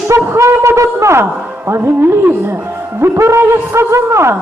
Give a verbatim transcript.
Штовхаємо до дна, а він лізе, випирає з казана.